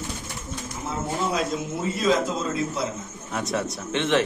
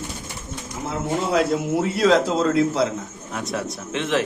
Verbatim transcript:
আমার মনে হয় যে মুরগিও এত বড় ডিম পারে না। আচ্ছা আচ্ছা, ফিরোজ ভাই